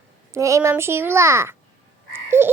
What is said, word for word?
နေအိမ်မှာမရှိဘူးလား